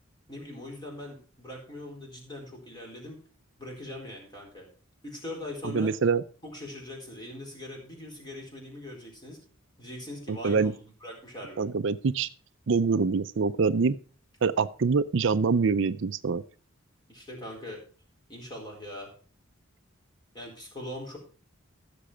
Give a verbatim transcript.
Ne bileyim, o yüzden ben bırakma yolunda cidden çok ilerledim. Bırakacağım yani kanka. üç dört ay Kanka sonra mesela çok şaşıracaksınız. Elimde sigara, bir gün sigara içmediğimi göreceksiniz. Diyeceksiniz ki kanka vay ben, bırakmış harbi. Kanka ben hiç demiyorum bile sana, o kadar diyeyim. Yani aklımda canlanmıyor bile diyeyim sana. İşte kanka inşallah ya. Yani psikoloğum şu